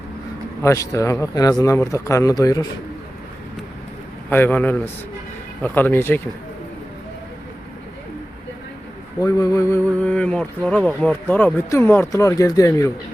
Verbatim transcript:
Açtı. Bak en azından burada karnını doyurur. Hayvan ölmez. Bakalım yiyecek mi? Oy oy oy oy oy martılara bak martılara. Bütün martılar geldi Emiro.